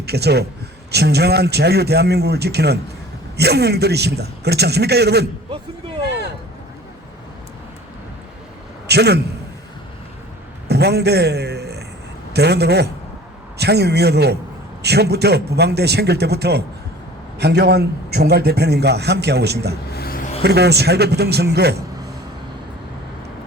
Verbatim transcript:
그래서 진정한 자유 대한민국을 지키는 영웅들이십니다. 그렇지 않습니까, 여러분? 맞습니다. 저는 부방대 대원으로 상임위원으로 처음부터 부방대 생길 때부터 한경환 총괄 대표님과 함께하고 있습니다. 그리고 사일오 부정선거